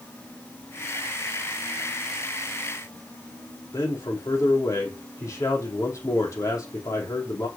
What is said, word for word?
Then from further away he shouted once more to ask if I heard the